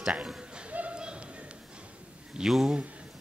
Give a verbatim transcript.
time. You